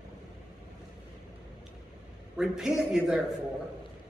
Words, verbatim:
Repent ye therefore,